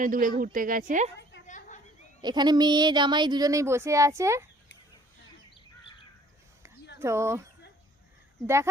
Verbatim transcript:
দূরে ঘুরতে গেছে। এখানে মেয়ে জামাই দুজনেই বসে আছে। তো দেখা